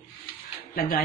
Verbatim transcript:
Lagay